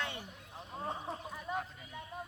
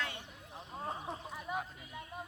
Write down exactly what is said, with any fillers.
อารมณ์ดีอารมณ์